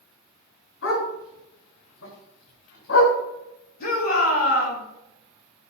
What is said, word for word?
(no speech)